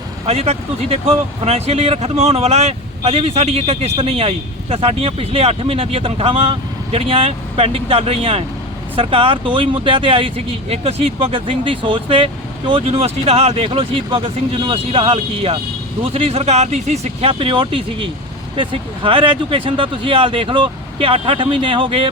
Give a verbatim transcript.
ਅਜੇ ਤੱਕ ਤੁਸੀਂ ਦੇਖੋ ਫਾਈਨੈਂਸ਼ੀਅਲ ਈਅਰ ਖਤਮ ਹੋਣ ਵਾਲਾ ਹੈ, ਅਜੇ ਵੀ ਸਾਡੀ ਇੱਕ ਕਿਸ਼ਤ ਨਹੀਂ ਆਈ ਤੇ ਸਾਡੀਆਂ ਪਿਛਲੇ ਅੱਠ ਮਹੀਨਿਆਂ ਦੀਆਂ ਤਨਖਾਹਾਂ ਜਿਹੜੀਆਂ ਪੈਂਡਿੰਗ ਚੱਲ ਰਹੀਆਂ ਹੈ। ਸਰਕਾਰ ਦੋ ਹੀ ਮੁੱਦਿਆਂ ਤੇ ਆਈ ਸੀਗੀ, ਇੱਕ ਸ਼ਹੀਦ ਭਗਤ ਸਿੰਘ ਦੀ ਸੋਚ ਤੇ ਕਿ ਉਹ ਯੂਨੀਵਰਸਿਟੀ ਦਾ ਹਾਲ ਦੇਖ ਲਓ, ਸ਼ਹੀਦ ਭਗਤ ਸਿੰਘ ਯੂਨੀਵਰਸਿਟੀ ਦਾ ਹਾਲ ਕੀ ਆ। ਦੂਸਰੀ ਸਰਕਾਰ ਦੀ ਸੀ ਸਿੱਖਿਆ ਪ੍ਰਾਇਓਰਟੀ ਸੀਗੀ ਤੇ ਹਾਇਰ ਐਜੂਕੇਸ਼ਨ ਦਾ ਤੁਸੀਂ ਹਾਲ ਦੇਖ ਲਓ ਕਿ ਅੱਠ ਅੱਠ ਮਹੀਨੇ ਹੋ ਗਏ